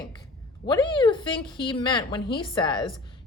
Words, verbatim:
What do you think he meant when he says